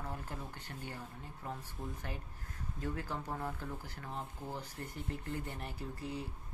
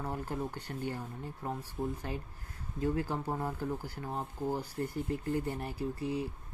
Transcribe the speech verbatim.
Hall का location दिया है उन्होंने फ्रॉम स्कूल साइड। जो भी कंपाउंड हॉल का लोकेशन हो आपको स्पेसिफिकली देना है, क्योंकि